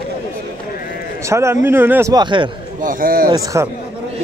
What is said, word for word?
شحال عمي نوناس؟ بخير بخير الله يسخر.